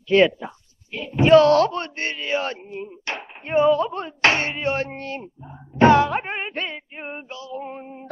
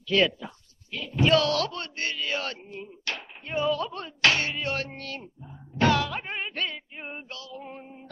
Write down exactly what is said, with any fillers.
됐다. 여보드려님, 여보드려님, 나를 데려가 온다.